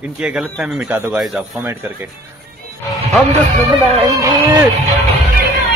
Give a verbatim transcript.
इनकी ये गलतफहमी मिटा दो गाइस आप कमेंट करके। हम जश्न मनाएंगे।